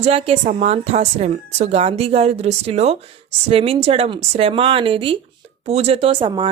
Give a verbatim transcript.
పూజాకే Samantha Shram. So Gandhi గారి దృష్టిలో శ్రమించడం, శ్రమ అనేది పూజతో సమానం.